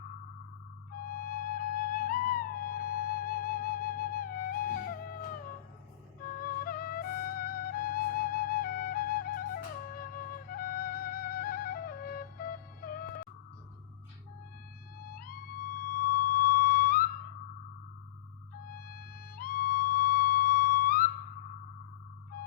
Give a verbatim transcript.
(no speech)